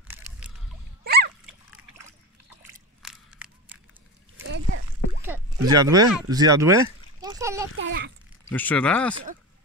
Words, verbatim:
Zjadły? Zjadły? Jeszcze raz. Jeszcze raz?